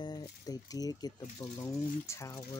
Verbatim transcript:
They did get the balloon tower